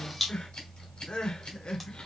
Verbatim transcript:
(no speech)